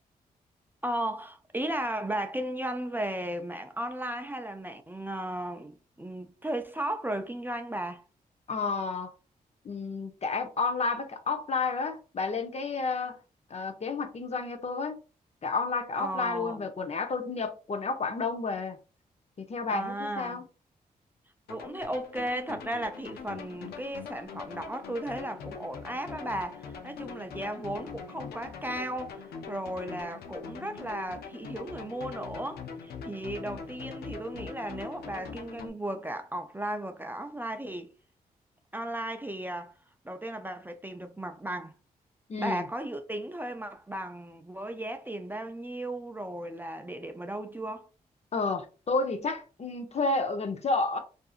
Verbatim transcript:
Ờ, ý là bà kinh doanh về mạng online hay là mạng ờ, ừm, thuê shop rồi kinh doanh bà? Ờ, ừm, cả online với cả offline đó, bà lên cái ờ, ờ, kế hoạch kinh doanh cho tôi với, cả online cả offline luôn. Về Ờ, quần áo tôi nhập quần áo Quảng Đông về, thì theo bà thấy à, sao? tôi cũng thấy ok. Thật ra là thị phần cái sản phẩm đó tôi thấy là cũng ổn áp á bà. Nói chung là giá vốn cũng không quá cao, rồi là cũng rất là thị hiếu người mua nữa. Thì đầu tiên thì tôi nghĩ là nếu mà bà kinh doanh vừa cả offline vừa cả offline thì online thì à, đầu tiên là bà phải tìm được mặt bằng. Bà Ừ. có dự tính thuê mặt bằng với giá tiền bao nhiêu rồi là địa điểm ở đâu chưa? Ờ, tôi thì chắc ừ, thuê ở gần chợ.